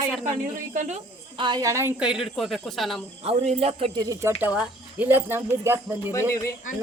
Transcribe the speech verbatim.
ಆ ಹಣ ಹಿಂಗೆ ಕೈಲಿ ಹಿಡ್ಕೋಬೇಕು ಸರ್ ನಾವು. ಅವರು ಇಲ್ಲ ಕಟ್ಟಿರಿ ಚೊಟ್ಟವ ಇಲ್ಲ ನಮ್ಗೆ ಬಿದ್ಗಾಕ್ ಬಂದಿರಿ.